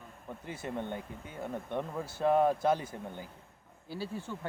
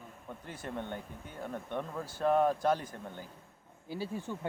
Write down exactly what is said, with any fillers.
ત્રીસ એમએલ નાખી હતી અને ધન વર્ષા ચાલીસ એમએલ નાખી. એનાથી શું